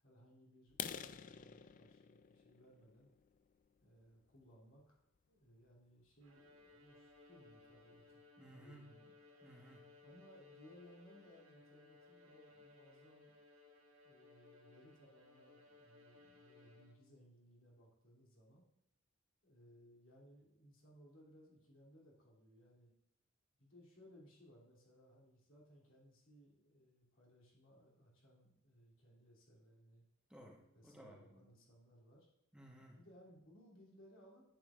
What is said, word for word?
herhangi bir karşılık bir şey vermeden e, kullanmak e, yani şey hoş değil mi tabii ki? Ama diğer yandan da internetin o muazzam e, veri tabanına ve bilgi zenginliğine baktığınız zaman e, yani insan orada biraz ikilemde de kalıyor. Yani bir de şöyle bir şey var mesela hani zaten kendisi e, paylaşıma açan e, kendi eserlerini doğru. O da var. Insanlar var. Hı hı. Bir de hani bunu birileri alıp